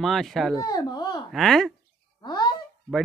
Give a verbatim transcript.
माशाल्लाह हैं।